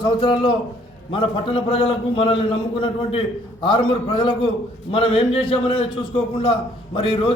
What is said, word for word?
సంవత్సరాల్లో మన పట్టణ ప్రజలకు మనల్ని నమ్ముకున్నటువంటి ఆర్మూర్ ప్రజలకు మనం ఏం చేశామనేది చూసుకోకుండా మరి ఈరోజు